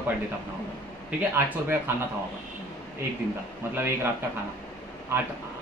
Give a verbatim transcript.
Per day था अपना order, ठीक है। आठ सौ रुपये का खाना था वहाँ पर एक दिन का, मतलब एक रात का खाना। आठ